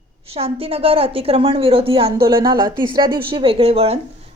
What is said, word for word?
शांतीनगर अतिक्रमण विरोधी आंदोलनाला तिसऱ्या दिवशी वेगळे वळण.